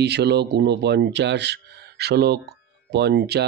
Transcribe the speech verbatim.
শ্লোক ঊনপঞ্চাশ শ্লোক পঞ্চাশ।